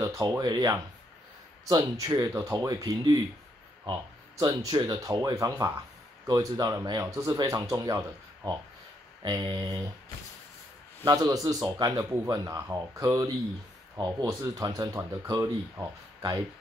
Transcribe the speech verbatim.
的投喂量、正确的投喂频率，哦，正确的投喂方法，各位知道了没有？这是非常重要的哦。诶，那这个是手竿的部分啦，吼、哦，颗粒，哦，或者是团成团的颗粒，哦，改